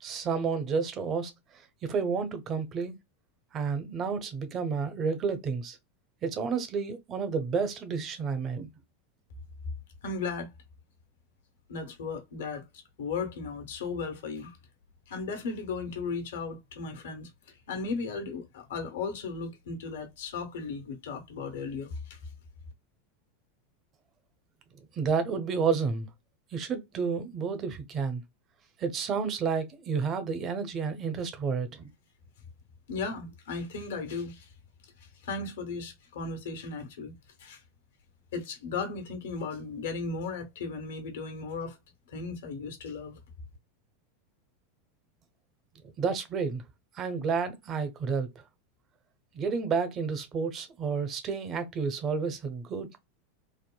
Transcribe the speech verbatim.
Someone just asked if I want to complain, and now it's become a regular things. It's honestly one of the best decisions I made. I'm glad that's work that's working out so well for you. I'm definitely going to reach out to my friends, and maybe I'll do. I'll also look into that soccer league we talked about earlier. That would be awesome. You should do both if you can. It sounds like you have the energy and interest for it. Yeah, I think I do. Thanks for this conversation. Actually, it's got me thinking about getting more active and maybe doing more of the things I used to love. That's great. I'm glad I could help. Getting back into sports or staying active is always a good